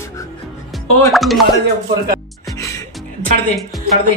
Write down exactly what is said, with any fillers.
ओए मारा जा ऊपर का, छड़ दे छड़ दे।